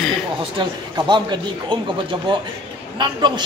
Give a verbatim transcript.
hostel kabam kadi kom ka jabo nandong